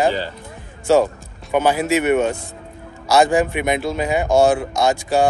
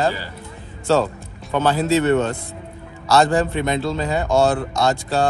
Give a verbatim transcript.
Yeah. So, for my Hindi viewers, आज भाई हम फ्रीमेंटल में हैं और आज का